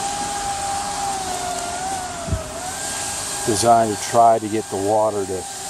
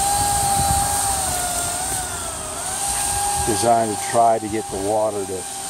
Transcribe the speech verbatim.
designed to try to get the water to